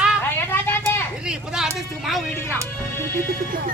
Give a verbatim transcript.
இப்பதான் அதிர்ஷ்டம் மாவு இடிக்கிறான்.